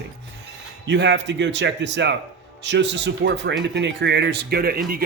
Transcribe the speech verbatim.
You have to go check this out. Show some support for independent creators. Go to Indiegogo.